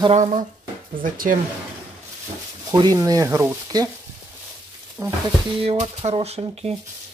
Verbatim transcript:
грамма. Затем куриные грудки. Вот такие вот хорошенькие.